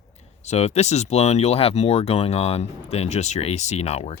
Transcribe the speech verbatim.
So if this is blown, you'll have more going on than just your A C not working.